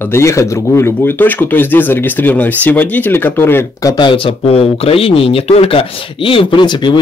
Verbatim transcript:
доехать в другую любую точку. То есть здесь зарегистрированы все водители, которые катаются по Украине и не только. И в принципе вы